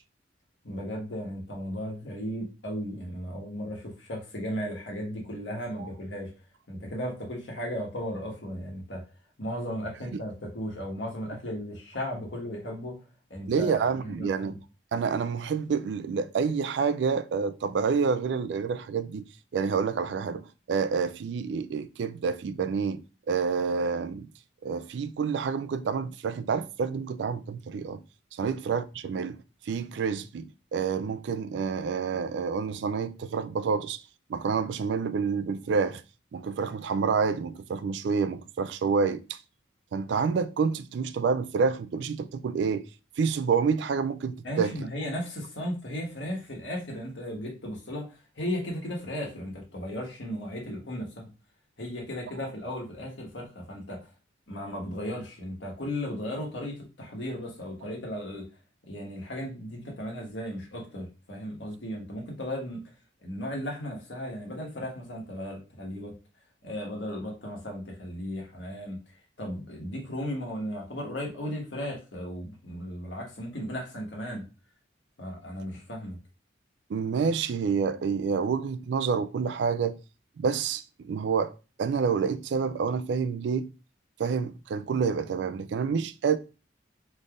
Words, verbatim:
بجد يعني انت موضوع غريب قوي، يعني انا اول مره اشوف شخص جامع الحاجات دي كلها ما بياكلهاش. انت كده ما بتاكلش حاجه يعتبر اصلا، يعني انت معظم الاكل انت ما بتاكلوش، او معظم الاكل اللي الشعب كله بيحبه انت ليه يا عم يعني؟ بتاكله. انا انا محب ل- لاي حاجه آه، طبيعيه غير ال- غير الحاجات دي. يعني هقول لك على حاجه حلوه، آه، آه، في كبده، في بانيه، آه، آه، في كل حاجه ممكن تعمل بفراخ. انت عارف الفراخ دي ممكن تعمل بكام طريقه؟ صينيه فراخ بشاميل، في كريسبي، آه، ممكن، آه، آه، آه، قلنا صينيه فراخ بطاطس، مكرونه بشاميل بال- بالفراخ، ممكن فراخ متحمره عادي، ممكن فراخ مشويه، ممكن فراخ شوايه. فانت عندك كونسبت مش طبيعي بالفراخ. ما تقوليش انت بتاكل ايه، في سبعمية حاجه ممكن ماشي، تتاكل. ما هي نفس الصنف، هي فراخ في الاخر، انت لو جيت تبص لها هي كده كده فراخ، انت ما بتغيرش نوعيه اللحوم نفسها. هي كده كده في الاول وفي الاخر فرخه، فانت ما ما بتغيرش، انت كل اللي بتغيره طريقه التحضير بس، او طريقه ال... يعني الحاجه دي انت بتعملها ازاي مش اكتر، فاهم قصدي؟ انت ممكن تغير نوع اللحمه نفسها، يعني بدل الفراخ مثلا تغير تخليه بط، آه، بدل البطه مثلا تخليه حمام. طب ديك رومي، ما هو يعتبر قريب قوي للفراخ، وبالعكس ممكن يكون احسن كمان. فانا مش فاهمك. ماشي، هي هي وجهة نظر وكل حاجه، بس ما هو انا لو لقيت سبب او انا فاهم ليه، فاهم، كان كله هيبقى تمام. لكن انا مش قادر